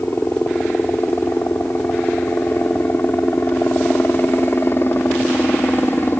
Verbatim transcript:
(no speech)